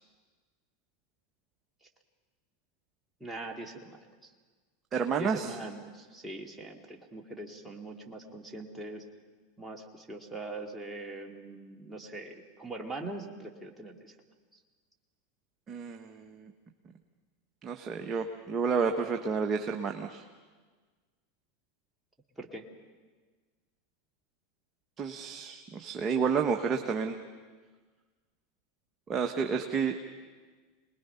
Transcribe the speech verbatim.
Nah, diez hermanas. Diez ¿Hermanas? hermanas, sí, siempre. Las mujeres son mucho más conscientes, más juiciosas, eh, no sé, como hermanas, prefiero tener diez hermanas. Mm, no sé, yo, yo la verdad prefiero tener diez hermanos. ¿Por qué? Pues, no sé, igual las mujeres también. Bueno, es que, es que